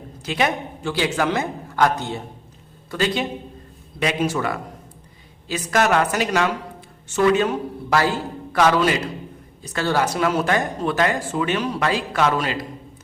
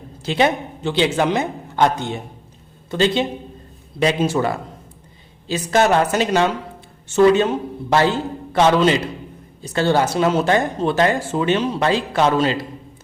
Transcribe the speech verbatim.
ठीक है, जो कि एग्जाम में आती है। तो देखिए बेकिंग सोडा, इसका रासायनिक नाम सोडियम बाइकार्बोनेट, इसका जो रासायनिक नाम होता है वो होता है सोडियम बाइकार्बोनेट।